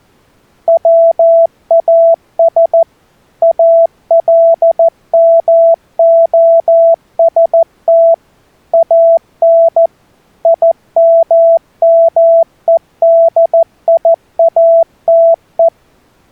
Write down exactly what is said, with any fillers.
(no speech)